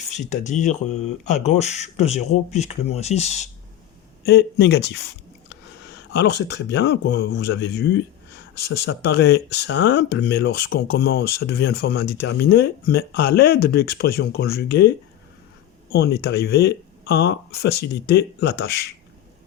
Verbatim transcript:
c'est-à-dire euh, à gauche le zéro, puisque le moins six est négatif. Alors c'est très bien, comme vous avez vu, ça, ça paraît simple, mais lorsqu'on commence, ça devient une forme indéterminée, mais à l'aide de l'expression conjuguée, on est arrivé à faciliter la tâche.